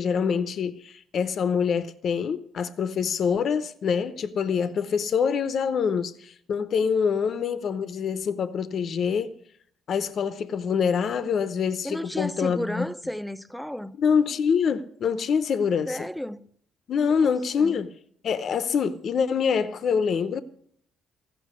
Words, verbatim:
geralmente é só mulher que tem, as professoras, né? Tipo ali, a professora e os alunos. Não tem um homem, vamos dizer assim, para proteger. A escola fica vulnerável, às vezes E não fica o tinha portão aberto. segurança aí na escola? Não tinha, não tinha segurança. Sério? Não, não Nossa. tinha. É, assim, e na minha época eu lembro